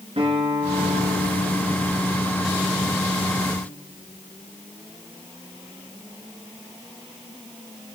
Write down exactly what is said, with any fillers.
(no speech)